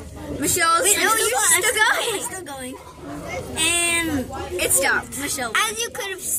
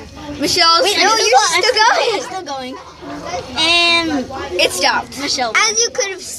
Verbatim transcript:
Michelle, Wait, no, you're still going. It's still going. And it stopped. Michelle. As you could have